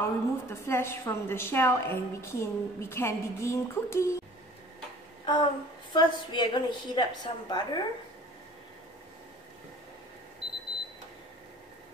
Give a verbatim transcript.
I'll remove the flesh from the shell and we can, we can begin cooking. Um, first we are going to heat up some butter.